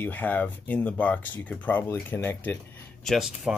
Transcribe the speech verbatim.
you have in the box, you could probably connect it just fine.